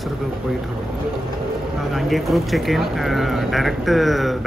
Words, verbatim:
போயிட்டுருக்கோம். நாங்கள் அங்கேயே குரூப் செக்இன் டைரக்ட்டு